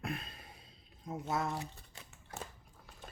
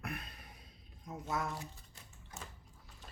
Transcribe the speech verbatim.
Oh, wow.